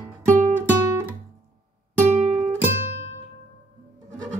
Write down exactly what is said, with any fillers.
(no speech)